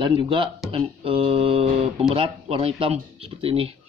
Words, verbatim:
dan juga eh, pemberat warna hitam seperti ini.